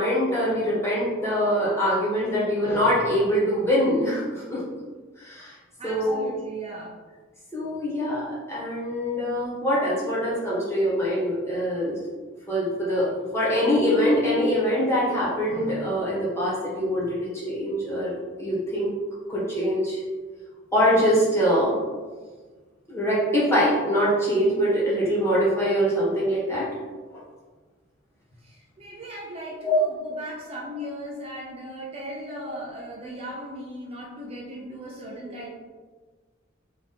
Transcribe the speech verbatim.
repent or we repent the arguments that we were not able to win. so Absolutely, yeah. so yeah, and uh, what else? What else comes to your mind uh, for for the for any event, any event that happened uh, in the past that you wanted to change or you think could change, or just uh, rectify, not change, but a little modify or something like that. Maybe I'd like to go back some years and uh, tell uh, uh, the young me not to get into a certain kind